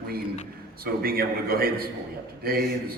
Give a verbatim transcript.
between, so being able to go, hey, this is what we have today, this